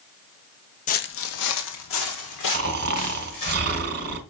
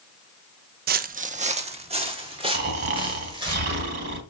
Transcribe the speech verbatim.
(no speech)